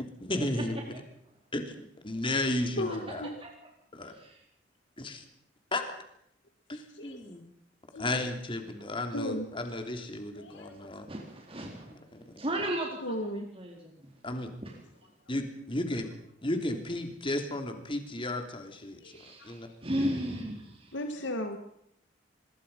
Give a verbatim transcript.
Now you show I ain't tripping though. I know I know this shit really going on. Turn them up the replays. I mean you you can you can peep just from the P T R type shit, so, you know. Let's go.